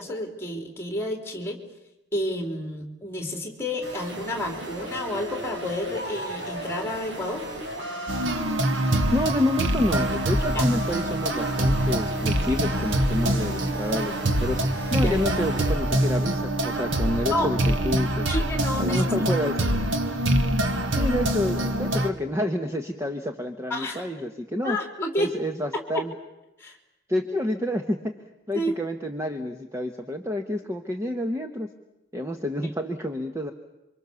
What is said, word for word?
caso de que, que iría de Chile, em, necesite alguna vacuna o algo para poder eh, entrar a Ecuador. No, de momento no. De hecho, aquí en el país somos bastante flexibles con el tema de la entrada de los extranjeros. No, ya no te ocupa ni siquiera visa. O sea, con el hecho de que tú a lo mejor puedas... Sí, de hecho, de hecho, creo que nadie necesita visa para entrar a mi país, así que no, ah, okay. es, es bastante... Te quiero literal, prácticamente nadie necesita visa para entrar. Aquí es como que llegas y entras. Hemos tenido un par de inconvenientes